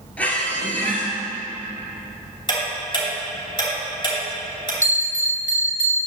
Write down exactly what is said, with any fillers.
(no speech)